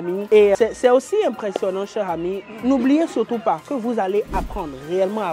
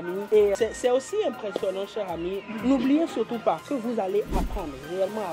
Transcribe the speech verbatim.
Et c'est aussi impressionnant, chers amis. N'oubliez surtout pas que vous allez apprendre réellement à